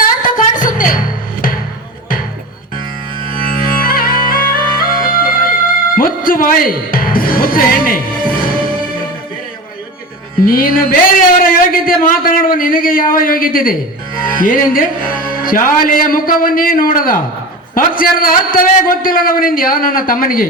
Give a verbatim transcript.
ಅಂತ ಕಾಣಿಸುತ್ತೆ. ಮುಚ್ಚು ಬಾಯಿ, ಮುಚ್ಚು ಎಣ್ಣೆ. ನೀನು ಬೇರೆಯವರ ಯೋಗ್ಯತೆ ಮಾತನಾಡುವ ನಿನಗೆ ಯಾವ ಯೋಗ್ಯತೆ ಇದೆ? ಏನೆಂದೆ? ಶಾಲೆಯ ಮುಖವನ್ನೇ ನೋಡದ, ಅಕ್ಷರದ ಅರ್ಥವೇ ಗೊತ್ತಿಲ್ಲದವನಿಂದ ನನ್ನ ತಮ್ಮನಿಗೆ